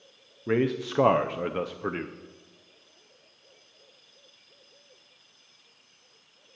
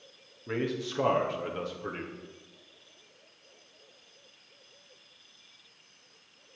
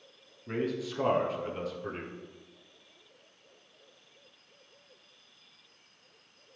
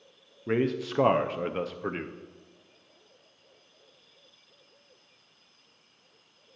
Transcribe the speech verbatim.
Raised scars are thus produced.